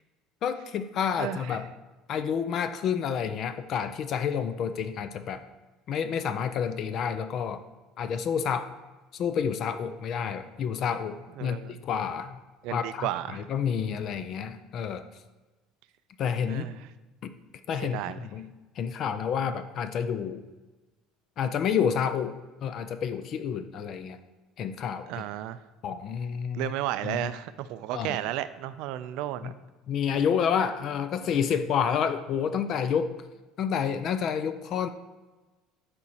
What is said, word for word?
ก็คิดว่าอาจจะแบบอายุมากขึ้นอะไรเงี้ยโอกาสที่จะให้ลงตัวจริงอาจจะแบบไม่ไม่สามารถการันตีได้แล้วก็อาจจะสู้ซาสู้ไปอยู่ซาอุไม่ได้อยู่ซาอุเงินดีเออกว่าความท้าเงินดีกว่าทายก็มีอะไรเงี้ยเออแต่เห็น เออ แต่เห็นเสียดายเลยเห็นข่าวนะว่าแบบอาจจะอยู่อาจจะไม่อยู่ซาอุเอออาจจะไปอยู่ที่อื่นอะไรเงี้ยเห็นข่าวอ่เห็นาของเริ่มไม่ไหวแล้วผมก็แก่แล้วเออ แหละเนาะโรนัลโดน่ะมีอายุแล้วว่าเออก็สี่สิบกว่าแล้วอะโอ้โหตั้งแต่ยุคตั้งแต่น่าจะยุคพ่อ